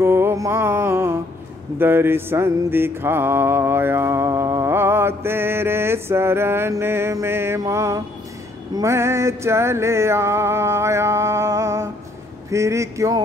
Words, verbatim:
ओ माँ दर्शन दिखाया, तेरे शरण में माँ मैं चले आया, फिर क्यों